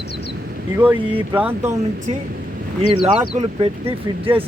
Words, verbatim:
ఇగో ఈ ప్రాంతం నుంచి ఈ లాకులు పెట్టి ఫిట్ చేసి